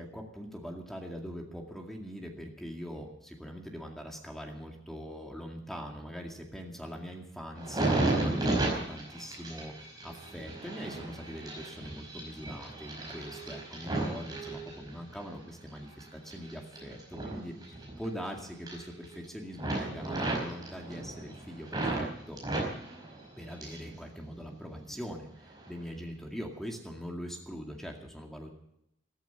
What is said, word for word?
ecco appunto valutare da dove può provenire, perché io sicuramente devo andare a scavare molto lontano, magari se penso alla mia infanzia, ho tantissimo affetto, e i miei sono stati delle persone molto misurate in questo, ecco, mi ricordo, insomma, proprio mi mancavano queste manifestazioni di affetto, quindi può darsi che questo perfezionismo venga dalla volontà di essere il figlio perfetto per avere in qualche modo l'approvazione dei miei genitori. Io questo non lo escludo, certo sono valutazioni